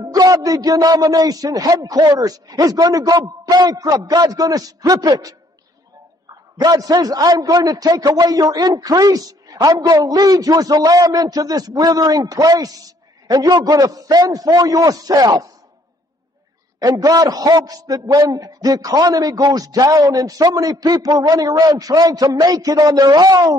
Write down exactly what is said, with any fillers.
godly denomination headquarters is going to go bankrupt. God's going to strip it. God says, I'm going to take away your increase. I'm going to lead you as a lamb into this withering place, and you're going to fend for yourself. And God hopes that when the economy goes down and so many people are running around trying to make it on their own,